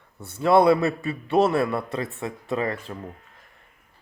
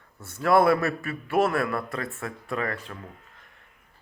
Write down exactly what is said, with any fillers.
Зняли ми піддони на тридцять третьому.